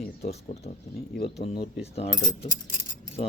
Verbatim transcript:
ತೋರಿಸ್ಕೊಡ್ತಾ ಹೋಗ್ತೀನಿ. ಇವತ್ತೊಂದು ನೂರು ಪೀಸ್ದು ಆರ್ಡ್ರ್ ಇತ್ತು. ಸೊ